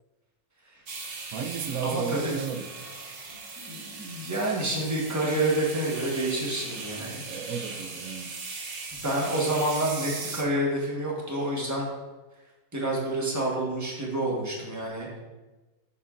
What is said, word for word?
Hangisi daha Ama tabii yani şimdi kariyer hedefine göre değişir şimdi yani. Evet, evet. Ben o zamanlar net bir kariyer hedefim yoktu. O yüzden biraz böyle savrulmuş gibi olmuştum yani.